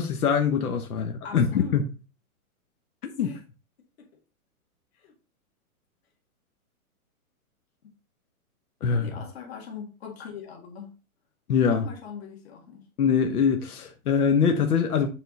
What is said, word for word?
muss ich sagen, gute Auswahl. Ja. Absolut. Die Auswahl war schon okay, aber Ja. nochmal schauen will ich sie auch nicht. Nee, äh, äh, ne, tatsächlich, also